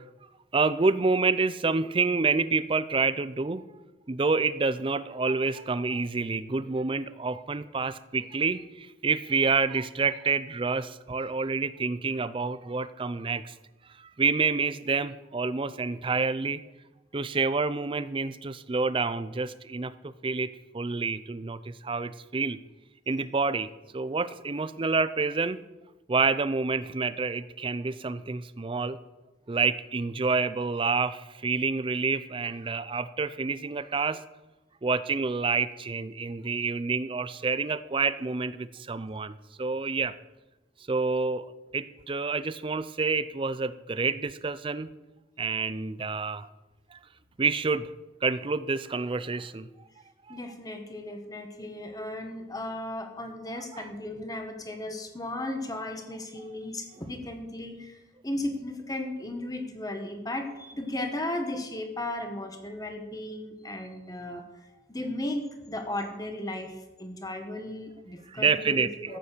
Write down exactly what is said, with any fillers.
A good movement is something many people try to do, though it does not always come easily. Good movement often pass quickly if we are distracted, rushed, or already thinking about what come next. We may miss them almost entirely. To savor movement means to slow down just enough to feel it fully, to notice how it's feel in the body. So what's emotional or present? Why the movements matter? It can be something small like enjoyable laugh, feeling relief, and uh, after finishing a task, watching light change in the evening, or sharing a quiet moment with someone. So yeah, so it. Uh, I just want to say it was a great discussion, and uh, we should conclude this conversation. Definitely, definitely. And uh, on this conclusion, I would say the small joys may seem insignificantly insignificant individually, but together they shape our emotional well-being, and uh, they make the ordinary life enjoyable, difficult days. Definitely.